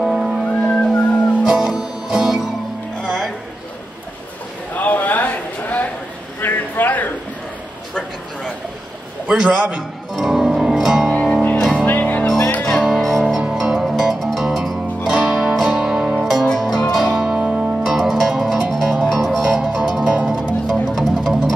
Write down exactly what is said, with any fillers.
Alright. Alright. Alright. Ready to try or? Ready to try. Where's Robbie?